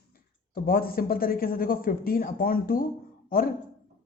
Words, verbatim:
तो बहुत ही सिंपल तरीके से देखो फिफ्टीन अपॉन टू और